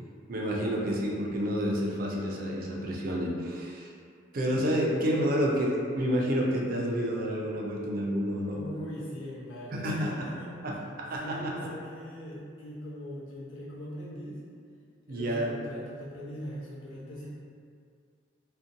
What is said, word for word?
Me imagino que sí, porque no debe ser fácil esa, esa presión. eh. Pero, ¿sabes qué? Bueno, que me imagino que te has debido dar alguna vuelta en alguno, ¿no? Uy, sí, hermano. Sí, pasa que, que como yo entré como aprendiz y los Ya, como prácticos de aprendizaje son durante